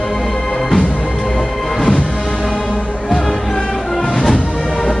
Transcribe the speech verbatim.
(no speech)